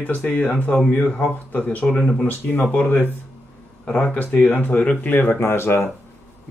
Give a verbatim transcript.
Hitastigið ennþá mjög hátt af því að sólin er búin að skína á borðið, rakastigið ennþá í rugli vegna þess að